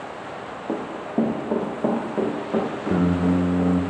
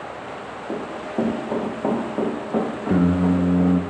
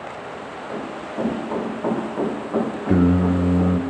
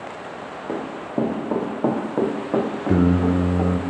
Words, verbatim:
(no speech)